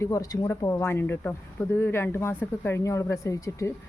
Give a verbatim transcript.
കുറച്ചും കൂടെ പോകാനുണ്ട് കേട്ടോ. അപ്പോൾ ഇത് രണ്ട് മാസമൊക്കെ കഴിഞ്ഞ് അവൾ പ്രസവിച്ചിട്ട്.